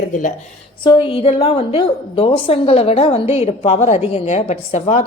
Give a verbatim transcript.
இல்லை. ஸோ இதெல்லாம் வந்து தோஷங்களை விட வந்து இது பவர் அதிகங்க. பட் செவ்வாய்